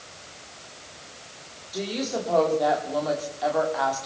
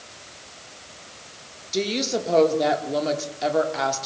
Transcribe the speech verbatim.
Do you suppose that woman ever asked